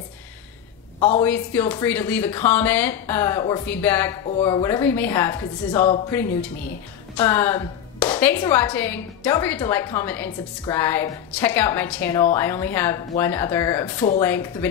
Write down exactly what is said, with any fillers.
Always feel free to leave a comment uh, or feedback or whatever you may have, because this is all pretty new to me. Um, thanks for watching. Don't forget to like, comment, and subscribe. Check out my channel. I only have one other full-length video